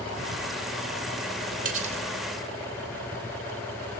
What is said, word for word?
(no speech)